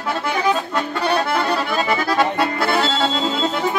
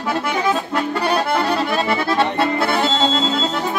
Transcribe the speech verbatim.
(no speech)